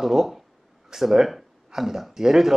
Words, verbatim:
하도록 학습을 합니다. 예를 들어